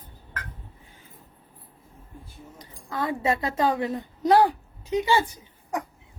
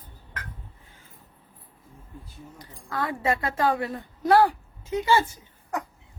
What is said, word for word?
আর দেখাতে হবে না, না ঠিক আছে।